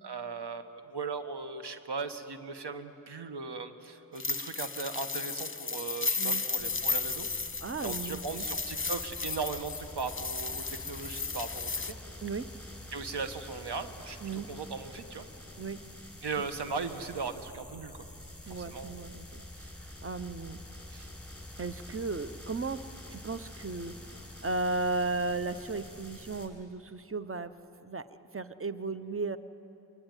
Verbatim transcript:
Heu, ou alors, heu, je sais pas, essayer de me faire une bulle, heu, de trucs inté intéressants pour, heu, je sais pas, pour les pour les réseaux. Ah, Alors, tu vois, par exemple, sur TikTok, j'ai énormément de trucs par rapport aux aux technologies, par rapport au P C oui, et aussi à la science en général. Je suis plutôt mmh, content dans mon feed, tu vois? oui, Et heu, ça m'arrive aussi d'avoir des trucs un peu nuls, quoi, ouais, forcément. ouais. Hem, est-ce que comment tu penses que, heu, la surexposition aux réseaux sociaux va va faire évoluer,